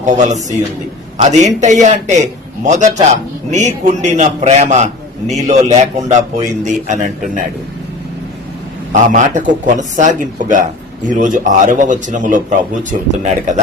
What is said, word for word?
చెప్పవలసి ఉంది. అదేంటయ్యా అంటే మొదట నీకుండిన ప్రేమ నీలో లేకుండా పోయింది అని అంటున్నాడు. ఆ మాటకు కొనసాగింపుగా ఈరోజు ఆరవ వచనములో ప్రభు చెబుతున్నాడు కదా,